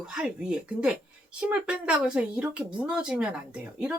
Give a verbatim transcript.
활 위에. 근데 힘을 뺀다고 해서 이렇게 무너지면 안 돼요. 이렇게